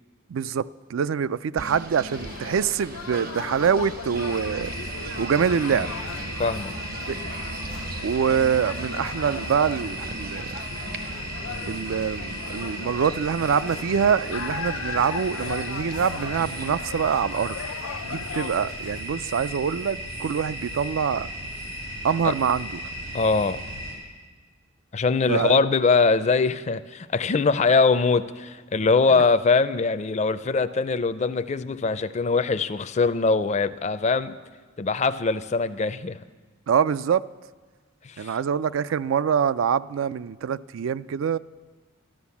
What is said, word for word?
بالظبط، لازم يبقى في تحدي عشان تحس ب- بحلاوة و- وجمال اللعب. فاهمك. ومن احلى بقى ال- ال- المرات اللي احنا لعبنا فيها، اللي احنا بنلعبه لما بنيجي نلعب بنلعب منافسة بقى على الارض. دي بتبقى يعني، بص عايز اقول لك كل واحد بيطلع امهر ما عنده. اه، عشان الحوار بيبقى زي اكنه حياة وموت، اللي هو فاهم يعني، لو الفرقة التانية اللي قدامنا كسبت فاحنا شكلنا وحش وخسرنا، وهيبقى فاهم تبقى حفلة للسنة الجاية. اه بالظبط. انا عايز اقول لك اخر مرة لعبنا من ثلاث ايام كده،